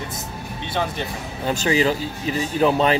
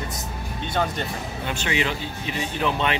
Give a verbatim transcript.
It's Bijan's different. I'm sure you don't you, you don't mind